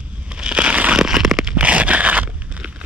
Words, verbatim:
(no speech)